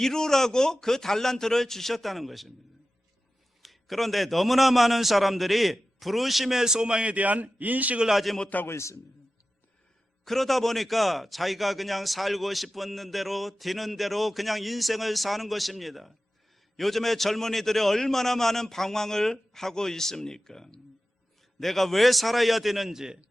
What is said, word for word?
이루라고 그 달란트를 주셨다는 것입니다. 그런데 너무나 많은 사람들이 부르심의 소망에 대한 인식을 하지 못하고 있습니다. 그러다 보니까 자기가 그냥 살고 싶었는 대로 되는 대로 그냥 인생을 사는 것입니다. 요즘에 젊은이들이 얼마나 많은 방황을 하고 있습니까? 내가 왜 살아야 되는지,